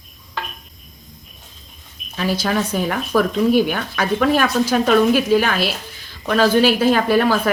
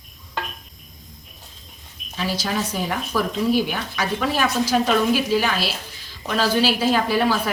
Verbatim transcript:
आणि छान असं ह्याला परतून घेऊया. आधी पण हे आपण छान तळून घेतलेलं आहे, पण अजून एकदा हे आपल्याला मसाला